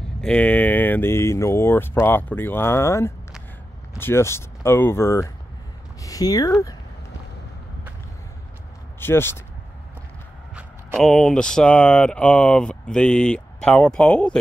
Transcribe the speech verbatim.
And the north property line just over here, just on the side of the power pole.